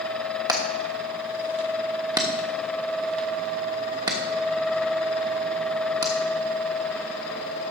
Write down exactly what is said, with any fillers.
(no speech)